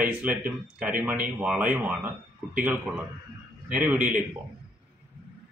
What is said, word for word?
ബ്രേസ്ലെറ്റും കരിമണി വളയുമാണ് കുട്ടികൾക്കുള്ളത്. നേരെ വീഡിയോയിലേക്ക് പോകാം.